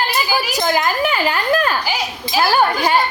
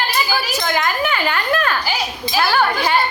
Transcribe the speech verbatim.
রান্না রান্না হ্যালো হ্যাঁ